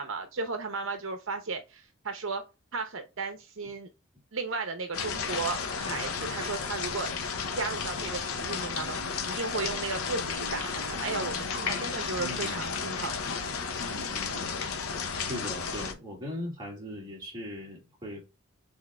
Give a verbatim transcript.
嘛，最后他妈妈就是发现，他说他很担心另外的那个中国孩子，他说他如果加入到这个运动当中，一定会用那个棍子去打他。哎呀，我们现在真的就是非常心疼。是的，对，我跟孩子也是会